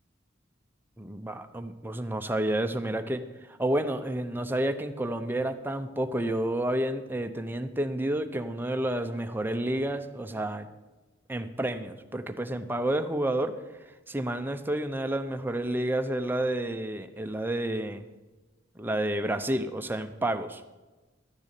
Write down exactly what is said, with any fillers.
Va, um, pues no sabía eso, mira que, o bueno, eh, no sabía que en Colombia era tan poco. Yo había, eh, tenía entendido que una de las mejores ligas, o sea, en premios, porque pues en pago de jugador, si mal no estoy, una de las mejores ligas es la de, es la de, la de Brasil, o sea, en pagos.